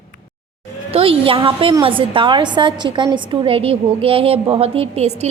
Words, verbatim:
तो यहाँ पे मज़ेदार सा चिकन स्टू रेडी हो गया है, बहुत ही टेस्टी